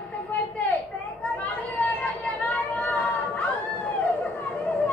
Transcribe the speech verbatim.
fuerte!